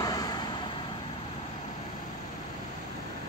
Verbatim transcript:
(no speech)